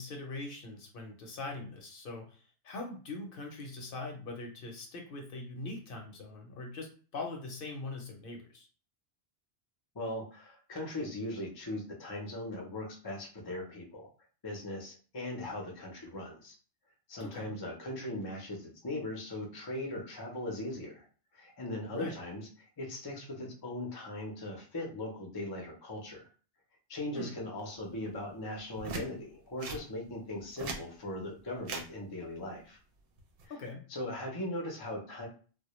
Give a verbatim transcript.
considerations when deciding this. So, how do countries decide whether to stick with a unique time zone or just follow the same one as their neighbors? Well, countries usually choose the time zone that works best for their people, business, and how the country runs. Okay, Sometimes a country matches its neighbors so trade or travel is easier. And then other right. times, it sticks with its own time to fit local daylight or culture. Changes Hmm. can also be about national identity or just making things simple for the government in daily life. Okay. So, have you noticed how time